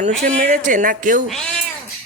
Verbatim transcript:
মানুষে মেরেছে না কেউ